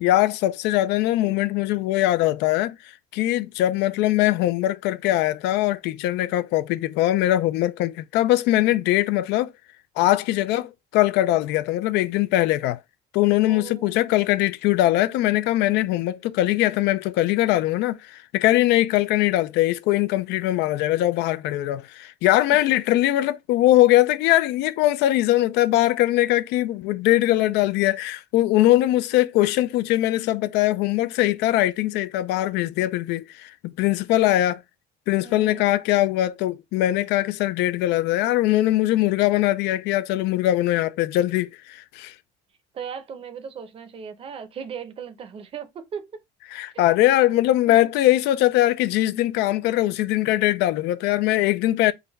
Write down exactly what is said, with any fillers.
यार सबसे ज्यादा ना मोमेंट मुझे वो याद आता है कि जब मतलब मैं होमवर्क करके आया था और टीचर ने कहा कॉपी दिखाओ, मेरा होमवर्क कंप्लीट था, बस मैंने डेट मतलब आज की जगह कल का डाल दिया था, मतलब एक दिन पहले का। तो उन्होंने मुझसे पूछा कल का डेट क्यों डाला है, तो मैंने कहा मैंने होमवर्क तो कल ही किया था मैम, तो कल ही का डालूंगा ना। तो कह रही नहीं कल का नहीं डालते, इसको इनकम्प्लीट में माना जाएगा, जाओ बाहर खड़े हो जाओ। यार मैं लिटरली मतलब वो हो गया था कि यार ये कौन सा रीजन होता है बाहर करने का कि डेट गलत डाल दिया है। उ- उन्होंने मुझसे क्वेश्चन पूछे, मैंने सब बताया, होमवर्क सही था, राइटिंग सही था, बाहर भेज दिया। फिर भी प्रिंसिपल आया, प्रिंसिपल ने कहा क्या हुआ, तो मैंने कहा कि सर डेट गलत है। यार उन्होंने मुझे मुर्गा बना दिया कि यार चलो मुर्गा बनो यहाँ पे जल्दी। तो यार तुम्हें भी तो सोचना चाहिए था कि डेट गलत डाल रहे हो। अरे यार मतलब मैं तो यही सोचा था यार कि जिस दिन काम कर रहा हूँ उसी दिन का डेट डालूंगा, तो यार मैं एक दिन पहले